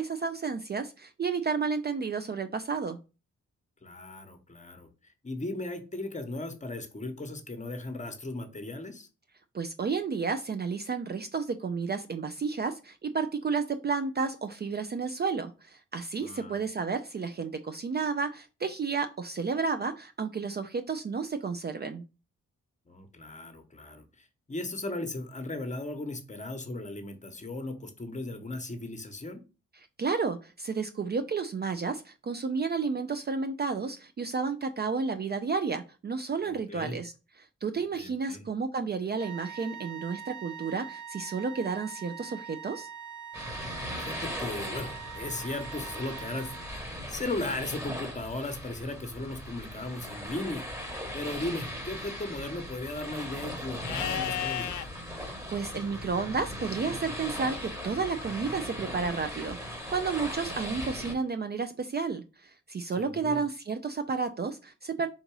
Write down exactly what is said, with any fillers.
esas ausencias y evitar malentendidos sobre el pasado. Claro, claro. Y dime, ¿hay técnicas nuevas para descubrir cosas que no dejan rastros materiales? Pues hoy en día se analizan restos de comidas en vasijas y partículas de plantas o fibras en el suelo. Así se Ah, puede saber si la gente cocinaba, tejía o celebraba, aunque los objetos no se conserven. no, claro, claro. ¿Y estos análisis han revelado algo inesperado sobre la alimentación o costumbres de alguna civilización? Claro, se descubrió que los mayas consumían alimentos fermentados y usaban cacao en la vida diaria, no solo en Ok, rituales. ¿Tú te ok, imaginas ok. cómo cambiaría la imagen en nuestra cultura si solo quedaran ciertos objetos? Fíjate que, bueno, es cierto, si solo quedaran celulares o computadoras, pareciera que solo nos comunicábamos en línea. Pero dime, ¿qué objeto moderno podría dar una idea equivocada de nuestra vida? Pues el microondas podría hacer pensar que toda la comida se prepara rápido, cuando muchos aún cocinan de manera especial. Si solo Sin duda. quedaran ciertos aparatos, se per-